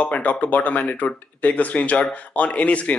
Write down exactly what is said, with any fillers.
and top to bottom, and it would take the screenshot on any screen.